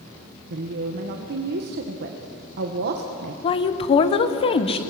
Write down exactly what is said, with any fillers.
The yeomen not been used to the whip. A wasp. Why, you poor little thing. She